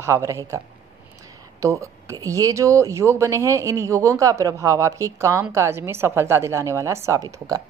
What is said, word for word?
भाव रहेगा। तो ये जो योग बने हैं, इन योगों का प्रभाव आपके काम काज में सफलता दिलाने वाला साबित होगा।